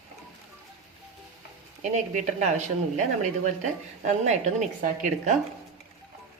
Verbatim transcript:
ഇനി എഗ് ബീറ്ററിൻ്റെ ആവശ്യമൊന്നുമില്ല. നമ്മൾ ഇതുപോലത്തെ നന്നായിട്ടൊന്ന് മിക്സാക്കി എടുക്കാം.